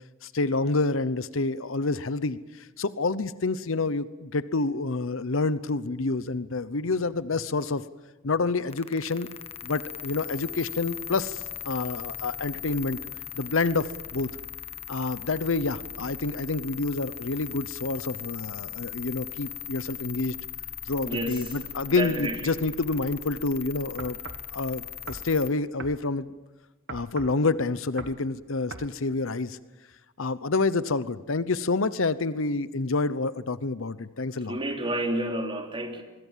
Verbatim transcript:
stay longer and stay always healthy. So all these things, you know, you get to uh, learn through videos, and uh, videos are the best source of not only education, but you know, education plus uh, uh, entertainment, the blend of both. Uh, that way, yeah, i think i think videos are really good source of uh, uh, you know, keep yourself engaged throughout the day. But Yes, again, you just definitely. need to be mindful to, you know, uh, uh, stay away away from it uh, for longer time, so that you can uh, still save your eyes. Um, otherwise, it's all good. Thank you so much. I think we enjoyed wa- talking about it. Thanks a lot. Me too. I enjoyed a lot. Thank you.